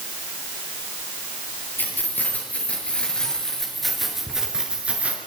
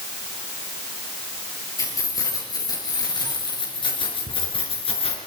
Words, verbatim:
(no speech)